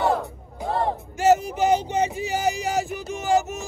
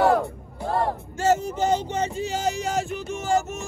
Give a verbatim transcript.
Derrubar o guardiã e ajuda o avô.